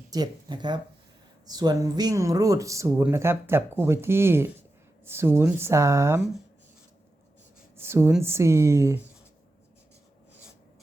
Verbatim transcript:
เจ็ดนะครับส่วนวิ่งรูดศูนย์นะครับจับคู่ไปที่ศูนย์ สาม ศูนย์ สี่